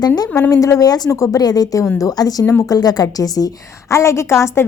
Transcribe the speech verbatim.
దండి మనం ఇందులో వేయాల్సిన కొబ్బరి ఏదైతే ఉందో అది చిన్న ముక్కలుగా కట్ చేసి అలాగే కాస్త